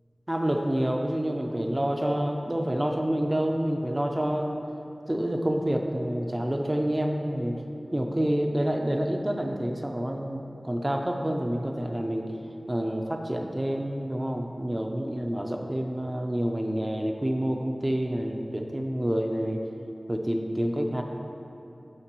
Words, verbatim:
áp lực nhiều, ví dụ như mình phải lo cho, đâu phải lo cho mình đâu, mình phải lo cho giữ được công việc, trả lương cho anh em. Thì nhiều khi đấy lại đấy là ít nhất là như thế, sau đó còn cao cấp hơn thì mình có thể là mình uh, phát triển thêm, đúng không, nhiều ví dụ như mở rộng thêm uh, nhiều ngành nghề này, quy mô công ty này, tuyển thêm người này, rồi tìm kiếm khách hàng.